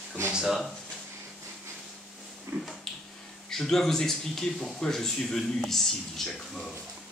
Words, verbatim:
Comment ça? Je dois vous expliquer pourquoi je suis venu ici, dit Jacques Maure.